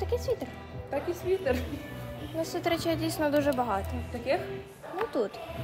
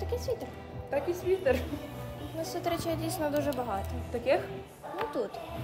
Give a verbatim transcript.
Такий світер. Такий світер. У нас тут речей дійсно дуже багато. Таких? Ну тут.